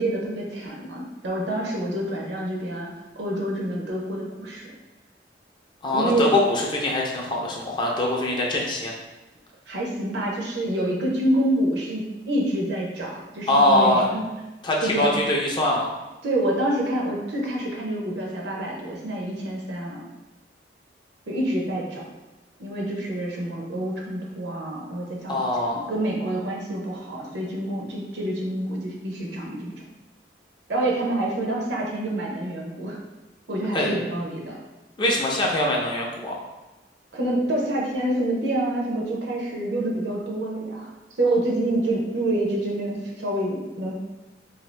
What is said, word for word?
跌得特别惨嘛，然后当时我就转战这边欧洲这边德国的股市。哦，那德国股市最近还挺好的，是吗？好像德国最近在振兴。还行吧，就是有一个军工股是一直在涨，就是因为哦，它提高军队预算了。对，我当时看，我最开始看这个股票才八百多，现在一千三了，就一直在涨。因为就是什么俄乌冲突啊，然后再加上跟哦，美国的关系又不好，所以军工这这个军工股就一直涨一直涨。然后也他们还说到夏天就买能源股，我觉得还是有哎，道理的。为什么夏天要买能源股啊？可能到夏天什么电啊什么就开始用的比较多了呀，所以我最近就入了一只这边稍微能